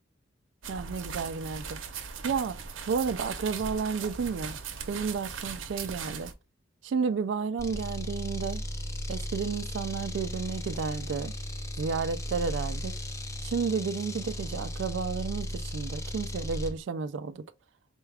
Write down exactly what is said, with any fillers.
Ah ne güzel günlerdi. Ya bu arada akrabalar dedim ya. Benim de aklıma bir şey geldi. Şimdi bir bayram geldiğinde eskiden insanlar birbirine giderdi. Ziyaretler ederdik. Şimdi birinci derece akrabalarımız dışında kimseyle görüşemez olduk.